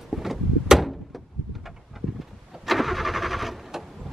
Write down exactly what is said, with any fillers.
(no speech)